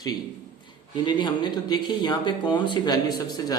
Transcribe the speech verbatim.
Three. ये हमने तो देखिए यहाँ पे कौन सी वैल्यू सबसे ज्यादा